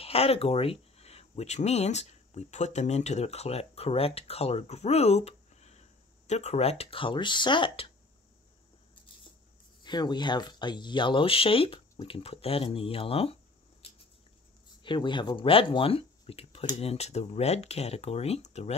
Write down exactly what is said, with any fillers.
category, which means we put them into their correct color group, their correct color set. Here we have a yellow shape. We can put that in the yellow. Here we have a red one. We could put it into the red category, the red